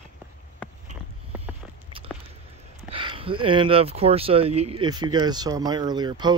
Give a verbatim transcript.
And of course, uh, if you guys saw my earlier post,